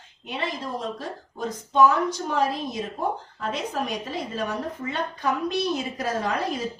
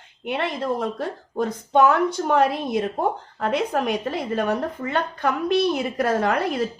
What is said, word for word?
ஏன்னா இது உங்களுக்கு ஒரு ஸ்பாஞ்ச் மாதிரி இருக்கும், அதே சமயத்துல இதுல வந்து ஃபுல்லா கம்பி இருக்கிறதுனால இது